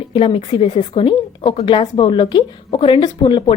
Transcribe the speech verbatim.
ఇలా మిక్సీ వేసేసుకొని ఒక గ్లాస్ బౌల్లోకి ఒక రెండు స్పూన్ల పొడి